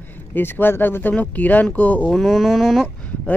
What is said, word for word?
इसके बाद रख देते हम लोग किरण को। Oh no no no no,